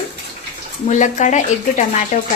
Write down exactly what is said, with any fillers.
ములక్కాడ egg tomato